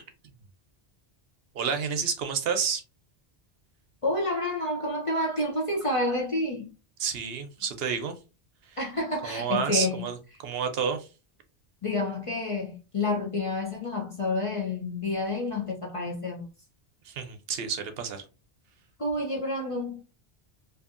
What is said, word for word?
Hola Génesis, ¿cómo estás? Hola Brandon, ¿cómo te va? Tiempo sin saber de ti. Sí, eso te digo. ¿Cómo Es vas? que, ¿Cómo, cómo va todo? digamos que la rutina a veces nos absorbe del día a día y nos desaparecemos. Sí, suele pasar. Oye, Brandon,